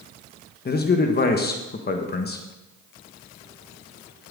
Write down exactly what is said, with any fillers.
"It is good advice," replied the prince.